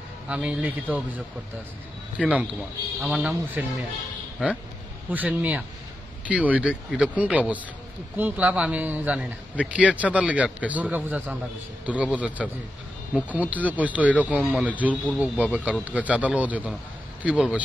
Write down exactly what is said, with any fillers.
আমি লিখিত অভিযোগ করতে আসি। কি নাম তোমার? আমার নাম হোসেন মিয়া। হ্যাঁ, হোসেন মিয়া। কি ওই এটা কোন ক্লাব আছে? কোন ক্লাব আমি জানি না। এটা কি এর চাঁদার লেগে আটকাইছে? দুর্গাপূজা চাঁদা কইছে। দুর্গাপূজার চাঁদা। মুখ্যমন্ত্রী যে কইছিল এরকম মানে জোরপূর্বক ভাবে কারো থেকে চাঁদা লওয়া যেত না, কি বলবো?